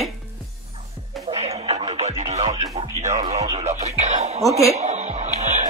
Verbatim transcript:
Pour ne pas dire l'ange du Burkina, l'ange de l'Afrique. Ok.